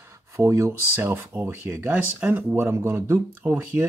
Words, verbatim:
for yourself over here, guys. And what I'm gonna do over here